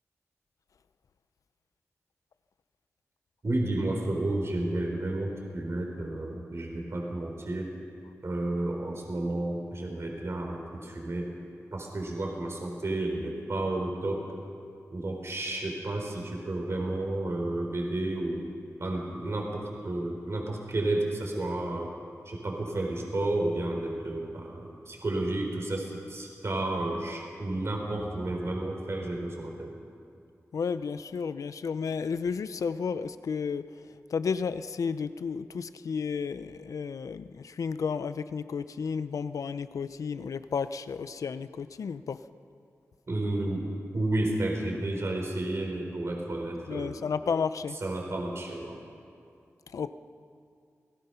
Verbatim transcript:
Oui, dis-moi frérot, j'aimerais vraiment que tu m'aides, euh, je vais pas te mentir. Euh, en ce moment, j'aimerais bien arrêter de fumer parce que je vois que ma santé elle n'est pas au top. Donc, je sais pas si tu peux vraiment euh, m'aider ou à n'importe euh, n'importe quelle aide, que ce soit, euh, je sais pas, pour faire du sport ou bien l'aide euh, bah, psychologique, tout ça. Si, si t'as euh, n'importe, mais vraiment frère, j'ai besoin d'aide. Ouais, bien sûr, bien sûr, mais je veux juste savoir, est-ce que tu as déjà essayé de tout, tout ce qui est euh, chewing-gum avec nicotine, bonbons à nicotine ou les patchs aussi à nicotine ou pas? Hum, oui, frère, j'ai déjà essayé, mais pour être honnête, Euh, euh, ça n'a pas marché. ça n'a pas marché, non. Ok.